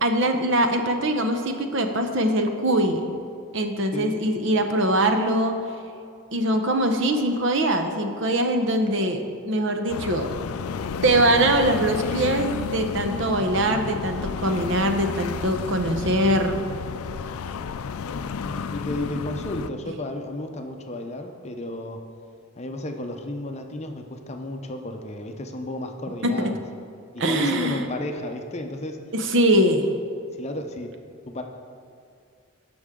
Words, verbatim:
La- la- el plato, digamos, típico de Pasto es el cuy. Entonces, i- ir a probarlo. Y son como, sí, cinco días. Cinco días en donde, mejor dicho, te van a doler los pies de tanto bailar, de tanto caminar, de tanto conocer. Y te, te consulto, yo para mí me gusta mucho bailar, pero a mí me pasa que con los ritmos latinos me cuesta mucho porque, viste, son un poco más coordinados. Y también son como en pareja, viste, entonces, Sí. si la otra, si tu, pa-